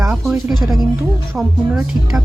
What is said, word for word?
চাপ হয়েছিল সেটা কিন্তু সম্পূর্ণটা ঠিকঠাক